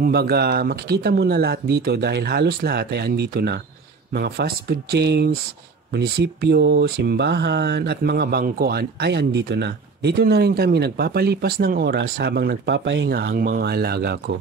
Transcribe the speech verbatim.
Kumbaga, makikita mo na lahat dito dahil halos lahat ay andito na. Mga fast food chains, munisipyo, simbahan at mga bangko ay andito na. Dito na rin kami nagpapalipas ng oras habang nagpapahinga ang mga alaga ko.